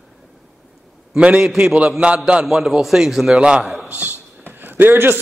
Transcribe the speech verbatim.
Many people have not done wonderful things in their lives. They are just